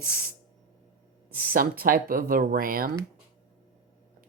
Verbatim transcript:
some type of a ram.